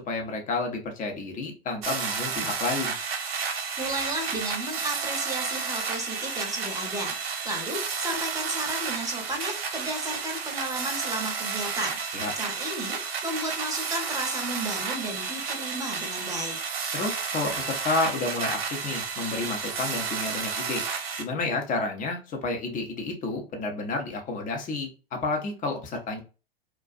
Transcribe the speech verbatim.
supaya mereka lebih percaya diri tanpa menyinggung pihak lain. Mulailah dengan mengapresiasi hal positif yang sudah ada. Lalu, sampaikan saran dengan sopan ya, berdasarkan pengalaman selama kegiatan. Ya. Cara ini membuat masukan terasa membangun dan diterima dengan baik. Terus, kalau peserta udah mulai aktif nih, memberi masukan dan punya banyak ide, gimana ya caranya supaya ide-ide itu benar-benar diakomodasi? Apalagi kalau pesertanya